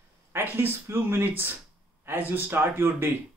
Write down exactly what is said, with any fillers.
at least few minutes as you start your day.